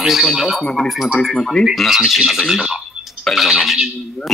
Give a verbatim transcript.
Смотри, смотри, смотри. У нас мячи надо делать. Пойдем.